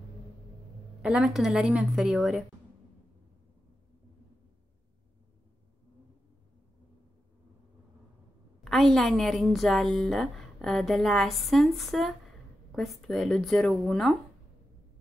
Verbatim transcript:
e la metto nella rima inferiore. Eyeliner in gel eh, della Essence, questo è lo zero uno,